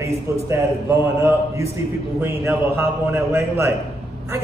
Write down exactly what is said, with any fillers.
Facebook status blowing up. You see people who ain't never hop on that wagon, like,